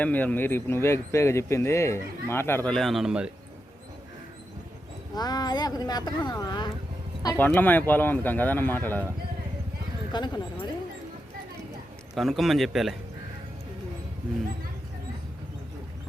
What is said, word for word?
మీరు మీరు ఇప్పుడు నువ్వే ఇప్పేగా చెప్పింది మాట్లాడతలే అన్నాను మరి. కొండలమ్మ పొలం ఉంది కదన్నా మాట్లాడాలా కనుక్కున్నారు మరి కనుక్కోమని చెప్పాలే.